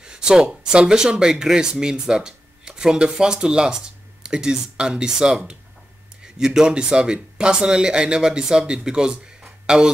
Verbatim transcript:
So salvation by grace means that from the first to last, it is undeserved. You don't deserve it. Personally, I never deserved it because I was